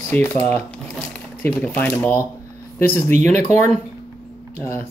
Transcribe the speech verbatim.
See if uh, see if we can find them all. This is the unicorn. Uh,